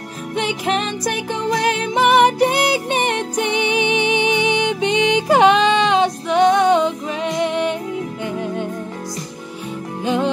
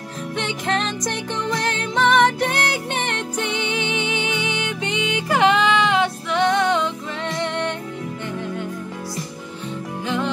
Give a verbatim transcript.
They can't take away my dignity, because the greatest love